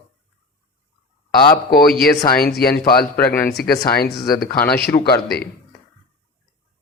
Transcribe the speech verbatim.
आपको ये साइंस यानी फॉल्स प्रेगनेंसी के साइंस दिखाना शुरू कर दे,